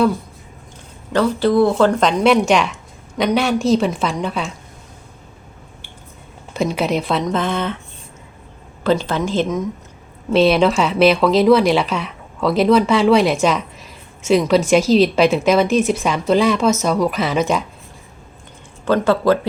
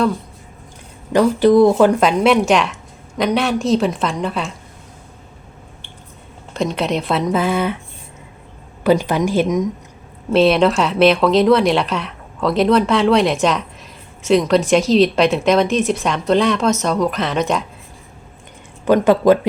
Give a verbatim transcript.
น้องจูคนฝันแม่นจ้ะนานๆที่เพิ่นฝันเนาะค่ะเพิ่นก็ได้ฝันว่าเพิ่นฝันเห็นแม่เนาะค่ะแม่ของยายนวลนี่แหละค่ะของยายนวลผ้ารวยเนี่ยจ้ะซึ่งเพิ่นเสียชีวิตไปตั้งแต่วันที่สิบสามตุลาคมพ.ศ.หกสิบห้าเนาะจ้ะผลปรากฏ